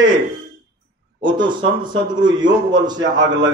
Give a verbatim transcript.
वो तो संत सदगुरु योग बल से आग लग